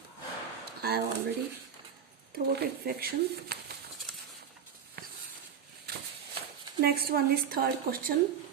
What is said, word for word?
I have already throat infection. Next one is third question.